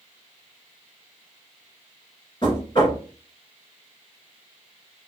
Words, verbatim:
(no speech)